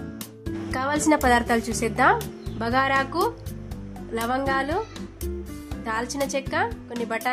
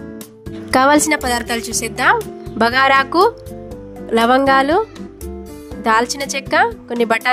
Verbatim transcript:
కావాల్సిన పదార్థాలు చూసేద్దాం. బగారాకు, లవంగాలు, దాల్చిన చెక్క, కొన్ని బఠానీ